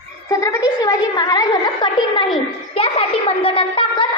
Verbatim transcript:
छत्रपती शिवाजी महाराजांना कठीण नाही, त्यासाठी मनगटात ताकद